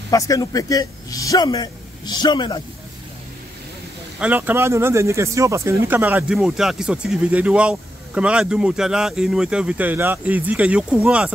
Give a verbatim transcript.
Parce que nous péquons jamais, jamais la vie. Alors, camarades, nous avons une dernière question, parce que nous avons des camarades de motards qui sont tirés de wow, camarades de motards là, et nous étions là, et ils disent qu'il y a au courant à